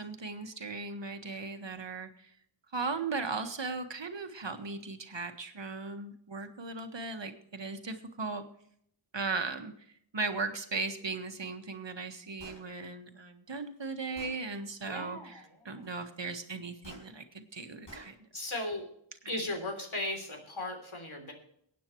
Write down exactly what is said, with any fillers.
some things during my day that are calm, but also kind of help me detach from work a little bit. Like it is difficult. Um, my workspace being the same thing that I see when I'm done for the day. And so I don't know if there's anything that I could do to kind of, So, I is don't your know. workspace apart from your bed?